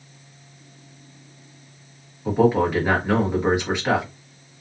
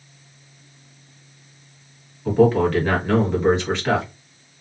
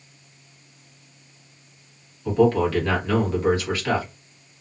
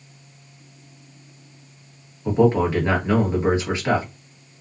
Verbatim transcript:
Popopo did not know the birds were stuffed.